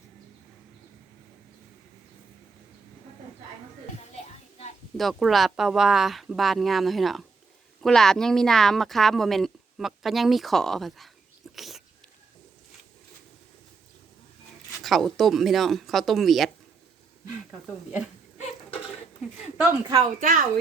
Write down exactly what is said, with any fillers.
ดอกกุหลาบปาวาบานงามเลยเนาะกุหลาบยังมีน้ำมะขามโมเมนต์ก็ยังมีขอเขาต้มพี่น้องเขาต้มเวียดเขาต้มเวียดต้มข้าวเจ้า